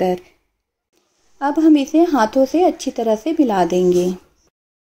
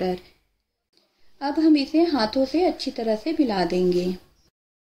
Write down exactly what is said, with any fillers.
Batter. अब हम इसे हाथों से अच्छी तरह से मिला देंगे।